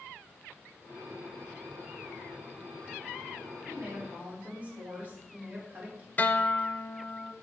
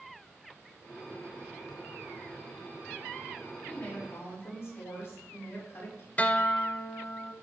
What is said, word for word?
He may have fallen to his horse. He may have cut a